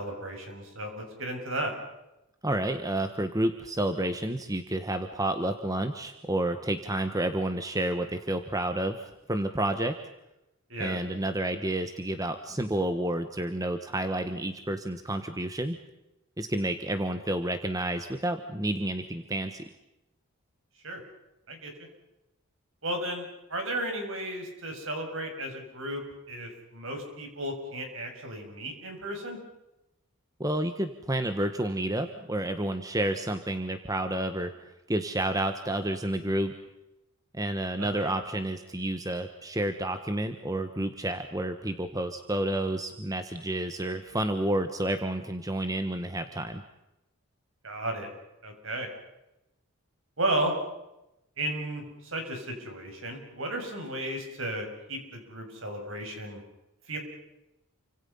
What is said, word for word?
celebrations. So let's get into that. All right, uh, for group celebrations, you could have a potluck lunch or take time for everyone to share what they feel proud of from the project. Yeah. And another idea is to give out simple awards or notes highlighting each person's contribution. This can make everyone feel recognized without needing anything fancy. Sure, I get you. Well, then, are there any ways to celebrate as a group if most people can't actually meet in person? Well, you could plan a virtual meetup where everyone shares something they're proud of or gives shout outs to others in the group. And uh, another Okay. option is to use a shared document or group chat where people post photos, messages, or fun awards so everyone can join in when they have time. Got it. Okay. Well, in such a situation, what are some ways to keep the group celebration feel